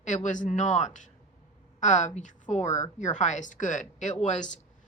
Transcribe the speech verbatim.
It was not uh, for your highest good. It was